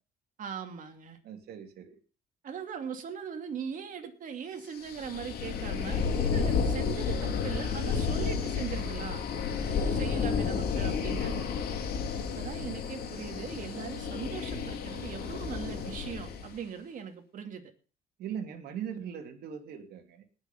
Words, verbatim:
ஆமாங்க. அ சரி, சரி. அதாவது அவங்க சொன்னது வந்து, "நீ ஏன் எடுத்த? ஏன் செஞ்சங்கிற?" மாரி கேட்காம, "இல்ல நீ செஞ்சது தப்பு இல்ல. ஆனா சொல்லிட்டு செஞ்சிருக்கலாம். செய்யலாமே நமக்கு." அப்படின்னாங்க. அப்பதான் எனக்கே புரியுது, எல்லாரையும் சந்தோஷப்படுத்துறது எவ்வளோ நல்ல விஷயம் அப்படிங்கிறது எனக்கு புரிஞ்சுது. இல்லங்க. மனிதர்கள்ல ரெண்டு வகை இருக்காங்க.